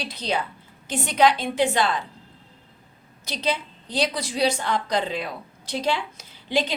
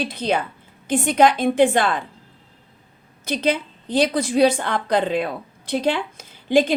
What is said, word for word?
किया, किसी का इंतज़ार, ठीक है, ये कुछ व्यूअर्स आप कर रहे हो, ठीक है। लेकिन